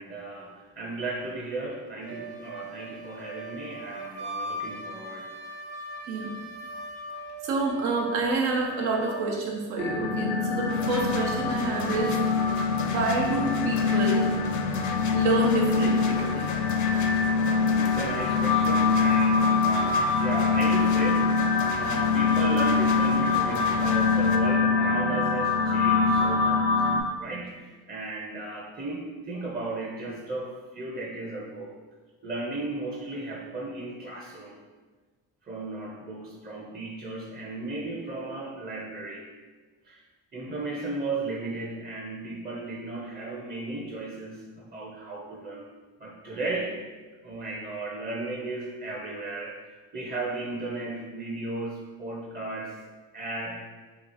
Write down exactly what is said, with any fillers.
and uh, I'm glad to be here. Thank you, uh, thank you for having me. I'm uh, looking forward. Yeah. So um, I have a lot of questions for you. Okay. So the first question I have is, why do people learn differently? It's a nice question, and uh, yeah, I would say uh, people learn differently because the world around us has changed so much, right? And uh, think think about it. Just a few decades ago, learning mostly happened in classroom, from notebooks, from teachers, and maybe from a library. Information was limited and people did not have many choices about how to learn. But today, oh my god, learning is everywhere. We have the internet, videos, podcasts, app,